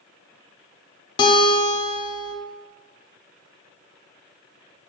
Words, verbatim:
(no speech)